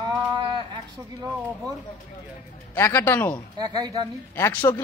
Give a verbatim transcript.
একশো কিলো ওপর একা টানো একাই টানি একশো কিলো